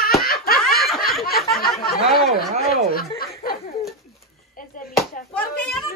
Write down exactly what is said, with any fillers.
No, no. Es de mi chapón.